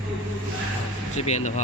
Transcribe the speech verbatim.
这边的话。